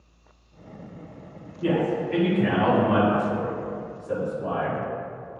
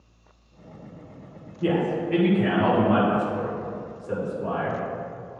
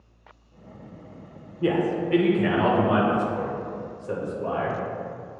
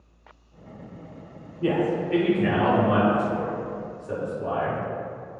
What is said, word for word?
Yes, if you can, I'll do my best for you, said the squire.